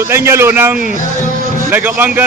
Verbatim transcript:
Dan yalo nan daga bangaren